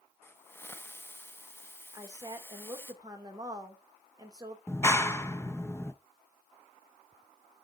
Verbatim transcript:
I sat and looked upon them all, and so